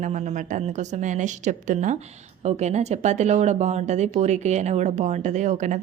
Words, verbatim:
అన్నమాట. అందుకోసమే అనేసి చెప్తున్నా. ఓకేనా, చపాతీలో కూడా బాగుంటుంది, పూరీకి అయినా కూడా బాగుంటుంది. ఓకేనా.